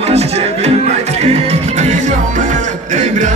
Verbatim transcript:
Z ciebie majtki, ej ziomy, ej brat.